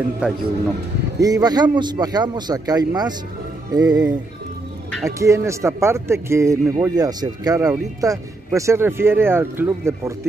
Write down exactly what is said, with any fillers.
treinta y uno. Y bajamos, bajamos, acá hay más. Eh, aquí en esta parte que me voy a acercar ahorita, pues se refiere al Club Deportivo